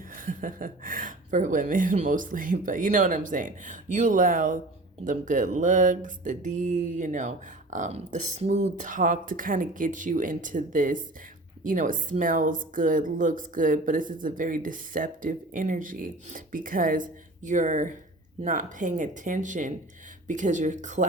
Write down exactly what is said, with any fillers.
for women mostly, but you know what I'm saying. You allow them good looks, the D, you know, um, the smooth talk to kind of get you into this, you know, it smells good, looks good, but this is a very deceptive energy because you're not paying attention, because you're